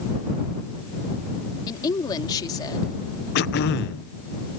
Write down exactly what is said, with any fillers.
In England, she said.